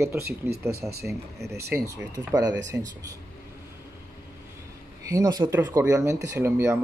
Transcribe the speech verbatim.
Otros ciclistas hacen descenso. Esto es para descensos. Y nosotros cordialmente se lo enviamos.